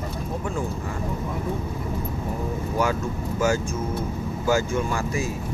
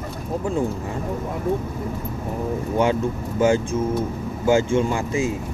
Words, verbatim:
Oh bendungan. Oh waduk. Oh waduk baju Bajul Mati.